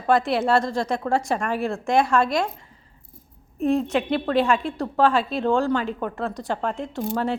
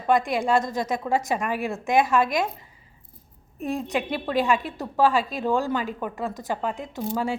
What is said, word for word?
ಚಪಾತಿ ಎಲ್ಲಾದ್ರ ಜೊತೆ ಕೂಡ ಚೆನ್ನಾಗಿರುತ್ತೆ. ಹಾಗೆ ಈ ಚಟ್ನಿ ಪುಡಿ ಹಾಕಿ ತುಪ್ಪ ಹಾಕಿ ರೋಲ್ ಮಾಡಿ ಕೊಟ್ಟರಂತೂ ಚಪಾತಿ ತುಂಬಾ